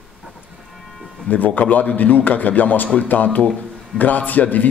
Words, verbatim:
Nel vocabolario di Luca che abbiamo ascoltato, grazia divina